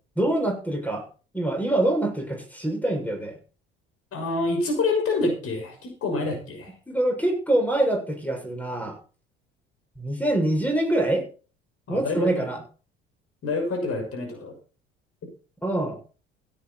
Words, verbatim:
どうなってるか、今、今どうなってるかちょっと知りたいんだよね。ああ、いつ頃やめたんだっけ？結構前だっけ？結構前だった気がするな。にせんにじゅうねんぐらい？もうちょっと前かな。大学入ってからやってないってこと？うん。